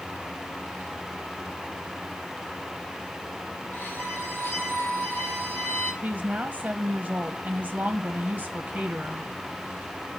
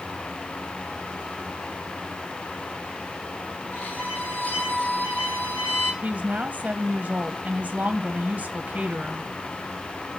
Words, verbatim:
He was now seven years old and has long been a useful caterer.